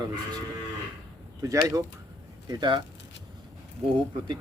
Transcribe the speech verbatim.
বসেছিল। তো যাই হোক, এটা বহু প্রতীক